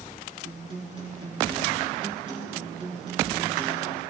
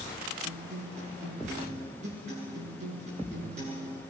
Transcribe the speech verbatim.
(no speech)